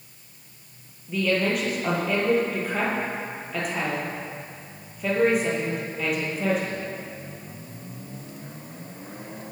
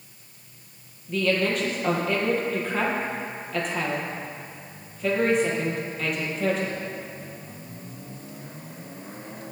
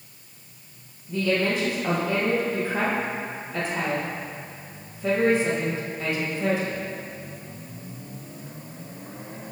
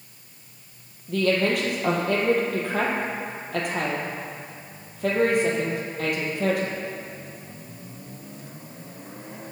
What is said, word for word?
The Adventures of Edward de Crack, a Tale, February second, eighteen thirty.